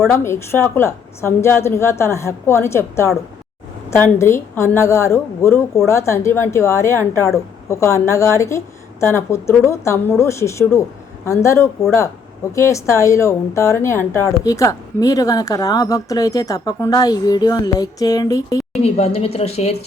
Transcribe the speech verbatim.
అవడం ఇక్ష్వాకుల సంజాతునిగా తన హక్కు అని చెప్తాడు. తండ్రి, అన్నగారు, గురువు కూడా తండ్రి వంటి వారే అంటాడు. ఒక అన్నగారికి తన పుత్రుడు, తమ్ముడు, శిష్యుడు అందరూ కూడా ఒకే స్థాయిలో ఉంటారని అంటాడు. ఇక మీరు గనక రామభక్తులైతే తప్పకుండా ఈ వీడియోని లైక్ చేయండి, మీ బంధుమిత్రులకు షేర్